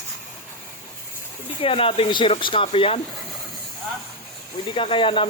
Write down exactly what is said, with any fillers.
Hindi kaya nating Xerox copy yan? Ha? Hindi ka kaya namin